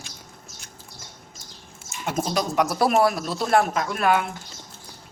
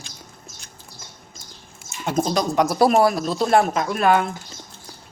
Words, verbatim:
Pag magutomon, magluto lang, mukaon lang.